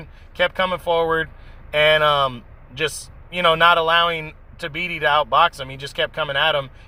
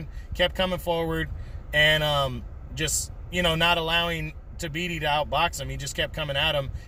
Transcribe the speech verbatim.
kept coming forward and um, just, you know, not allowing Tabiti to outbox him. He just kept coming at him.